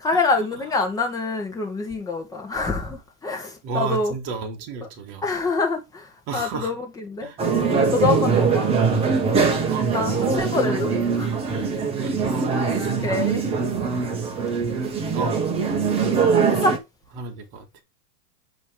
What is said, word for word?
카레가 은근 생각 안 나는 그런 음식인가 보다. 와 나도... 진짜 안 충격적이야. 아 너무 웃긴데? 저도 한번 해볼까? 나 칠분 해볼게. 오케이. 하면 될 것 같아.